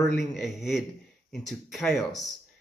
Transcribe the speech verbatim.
hurling ahead into chaos